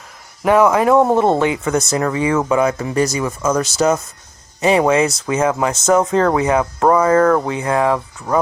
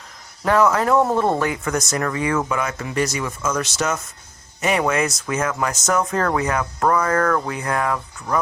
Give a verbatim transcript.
Now, I know I'm a little late for this interview, but I've been busy with other stuff. Anyways, we have myself here, we have Briar, we have